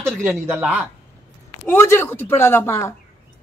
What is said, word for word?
இருக்கிற நீ இதெல்லாம் மூஞ்சில குத்தி போடாதம்மா.